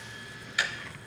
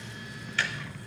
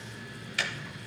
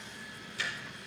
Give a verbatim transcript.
(no speech)